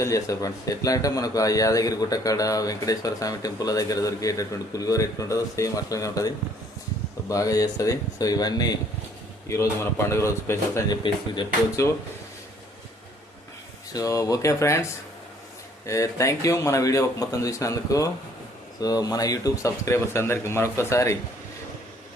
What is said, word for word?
చేస్తారు ఫ్రెండ్స్. ఎట్లా అంటే మనకు యాదగిరి గుట్టకాడ వెంకటేశ్వర స్వామి టెంపుల్ దగ్గర దొరికేటటువంటి పులిహోర ఎట్లుంటుందో సేమ్ అట్లనే ఉంటుంది, బాగా చేస్తుంది. సో ఇవన్నీ ఈరోజు మన పండుగ రోజు స్పెషల్స్ అని చెప్పేసి చెప్పుకోవచ్చు. So okay friends, thank you మన వీడియో మొత్తం చూసినందుకు. సో మన యూట్యూబ్ సబ్స్క్రైబర్స్ అందరికీ మరొకసారి